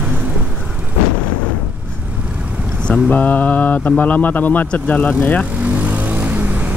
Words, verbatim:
Tambah tambah lama tambah macet jalannya ya.